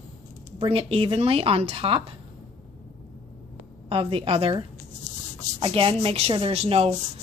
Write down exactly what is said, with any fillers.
bring it evenly on top of the other. Again, make sure there's no